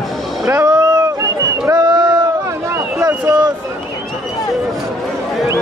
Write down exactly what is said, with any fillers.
¡Bravo! ¡Bravo! ¡Aplausos!